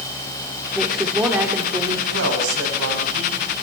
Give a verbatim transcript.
What, there's one egg and four. No, I said, um,